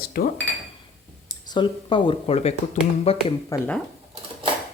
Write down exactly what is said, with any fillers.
ಅಷ್ಟು ಸ್ವಲ್ಪ ಹುರ್ಕೊಳ್ಬೇಕು, ತುಂಬ ಕೆಂಪಲ್ಲ.